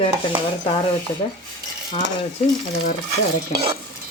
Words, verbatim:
வேர்க்கடலை வறுத்து ஆற வச்சதை ஆற வச்சு அதை வறுத்து அரைக்கணும்.